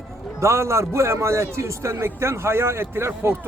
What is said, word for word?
Dağlar bu emaneti üstlenmekten haya ettiler, korktu.